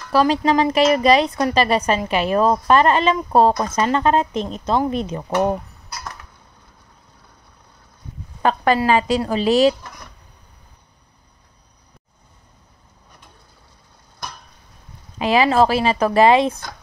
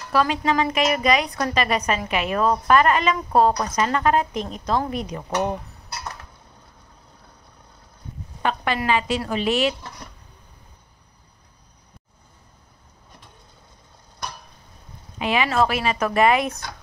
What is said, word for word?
Comment naman kayo guys kung tagasan kayo para alam ko kung saan nakarating itong video ko. Takpan natin ulit. Ayan, okay na to guys.